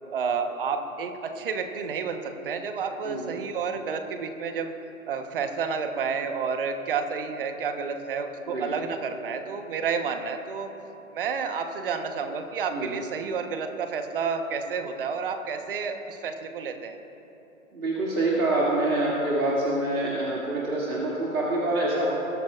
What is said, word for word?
अ, आप एक अच्छे व्यक्ति नहीं बन सकते हैं जब आप सही हुँ। और गलत के बीच में जब अ, फैसला ना कर पाएँ और क्या सही है, क्या गलत है, उसको अलग ना बिल्कुल। कर पाएँ, तो मेरा ये मानना है। तो मैं आपसे जानना चाहूँगा कि आपके लिए हुँ। सही और गलत का फैसला कैसे होता है और आप कैसे उस फैसले को लेते हैं? बिल्कुल सही कहा आपने, आपकी बात से मैं अ, पूरी तरह सहमत हूँ। काफ़ी बार ऐसा